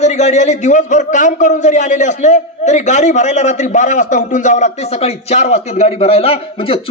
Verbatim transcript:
जरी गाडी आली, दिवसभर काम करून जरी आलेले असले तरी गाडी भरायला रात्री बारा वाजता उठून जावं लागते, सकाळी चार वाजता गाडी भरायला. म्हणजे